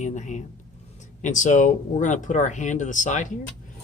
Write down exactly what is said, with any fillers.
in the hand. And so we're going to put our hand to the side here.